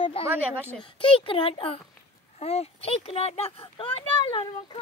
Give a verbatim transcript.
Vad är det? Take it out. Take it out.